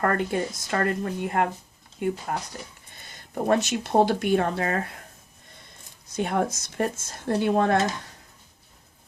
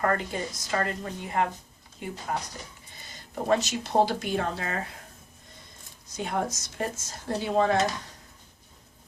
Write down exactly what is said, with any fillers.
hard to get it started when you have new plastic. But once you pull the bead on there, see how it spits? Then you want to